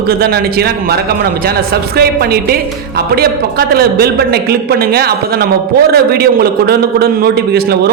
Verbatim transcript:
தான் நினைச்சீங்கன்னா மறக்காம நம்ம சேனலை சப்ஸ்கிரைப் பண்ணிட்டு அப்படியே பக்கத்துல பெல் பட்டனை கிளிக் பண்ணுங்க. அப்பதான் நம்ம போடுற வீடியோ உங்களுக்கு உடனுக்குடன் நோட்டிபிகேஷன்ல வரும்.